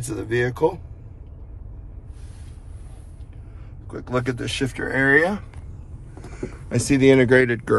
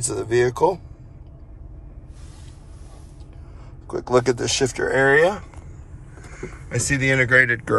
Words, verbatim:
to the vehicle. Quick look at the shifter area. I see the integrated garage.